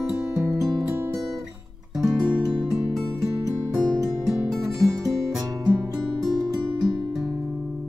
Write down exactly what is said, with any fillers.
(no speech)